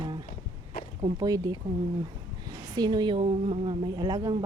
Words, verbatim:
kung pwede, kung sino yung mga may alagang